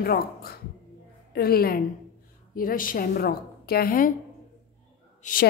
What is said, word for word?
rock, Ireland, ये रहा Shamrock, क्या है